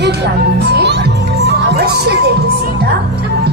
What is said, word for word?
लावून अवश्य देते सुद्धा